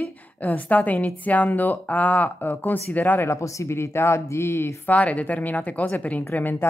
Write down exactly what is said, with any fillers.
eh, state iniziando a eh, considerare la possibilità di fare determinate cose per incrementare